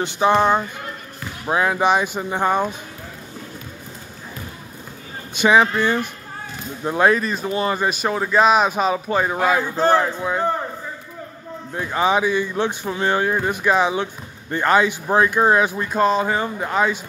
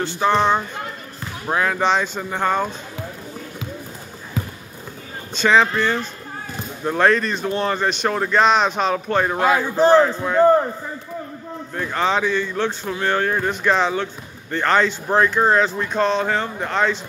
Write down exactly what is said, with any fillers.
The stars, Brandeis in the house. Champions, the ladies, the ones that show the guys how to play the right, the right way. Big Adi looks familiar. This guy looks the icebreaker, as we call him, the ice.